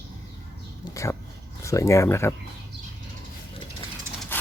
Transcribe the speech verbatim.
ครับสวยงามนะครับ